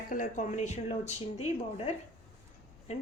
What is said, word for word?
Colour కాంబినేషన్లో వచ్చింది border.